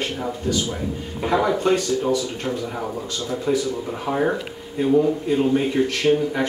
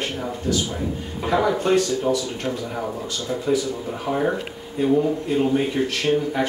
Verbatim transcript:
out this way. How I place it also determines on how it looks. So if I place it a little bit higher, it won't, it'll make your chin actually